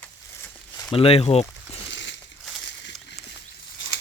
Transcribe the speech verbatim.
มันเลยหก